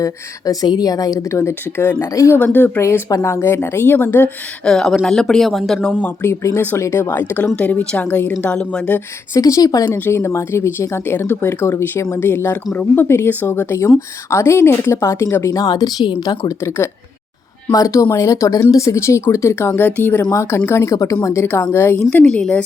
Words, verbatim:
செய்தியாக தான் இருந்துட்டு வந்துட்டுருக்கு. நிறைய வந்து ப்ரேயர்ஸ் பண்ணாங்க, நிறைய வந்து அவர் நல்லபடியாக வந்துடணும் அப்படி இப்படின்னு சொல்லிட்டு வாழ்த்துக்களும் தெரிவித்தாங்க. இருந்தாலும் வந்து சிகிச்சை பலனின்றி இந்த மாதிரி விஜயகாந்த் இறந்து போயிருக்க ஒரு விஷயம் வந்து எல்லாருக்கும் ரொம்ப பெரிய சோகத்தையும் அதே நேரத்தில் பார்த்தீங்க அப்படின்னா அதிர்ச்சியையும் தான் கொடுத்துருக்கு. மருத்துவமனையில் தொடர்ந்து சிகிச்சை கொடுத்துருக்காங்க, தீவிரமாக கண்காணிக்கப்பட்டும் வந்திருக்காங்க. இந்த நிலையில்